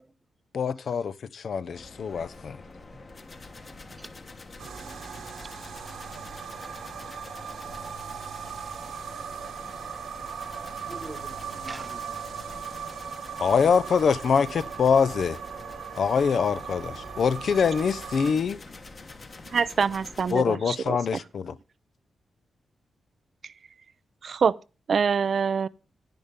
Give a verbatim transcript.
با تعارف چالش صحبت کنید. آقای آرکاداش مایکت بازه. آقای آرکاداش ارکیده نیستی؟ هستم هستم برو با چالش برو. خب